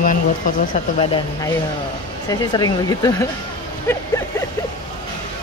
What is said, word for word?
Cuman buat foto satu badan. Ayo, saya sih sering begitu.